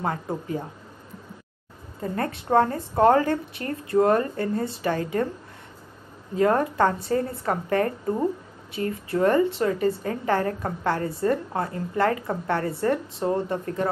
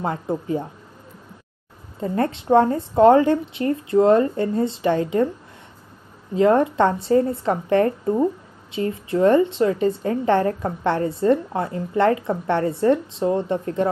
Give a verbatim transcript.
Matopia. The next one is called him chief jewel in his diadem. Here Tansen is compared to chief jewel, so it is indirect comparison or implied comparison. So the figure